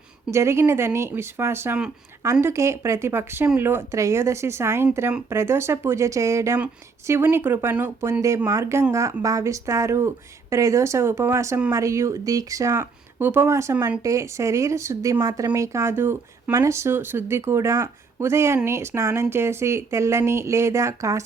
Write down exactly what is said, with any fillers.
జరిగినదని విశ్వాసం. అందుకే ప్రతిపక్షంలో త్రయోదశి సాయంత్రం ప్రదోష పూజ చేయడం శివుని కృపను పొందే మార్గంగా భావిస్తారు. ప్రదోష ఉపవాసం మరియు దీక్ష. ఉపవాసం అంటే శరీర శుద్ధి మాత్రమే కాదు, మనస్సు శుద్ధి కూడా. ఉదయాన్నే స్నానం చేసి తెల్లని లేదా కాషాయ